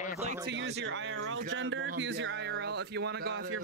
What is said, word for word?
I'd like to use your I R L gender. Use your I R L if you want to go off your